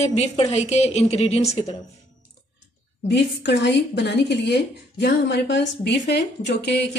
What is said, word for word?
Beef कढ़ाई के ingredients की तरफ। बीफ कढ़ाई बनाने के लिए यहाँ हमारे पास बीफ है जो कि